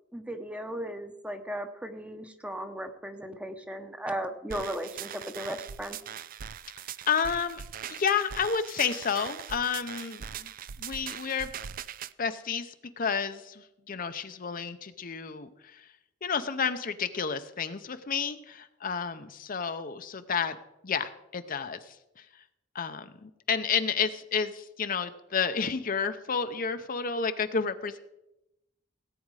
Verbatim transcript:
Video is like a pretty strong representation of your relationship with your best friend. Um, yeah, I would say so. Um, we we're besties because you know she's willing to do you know sometimes ridiculous things with me. Um, so so that yeah, it does. Um, and and is is you know the your photo your photo like a good representation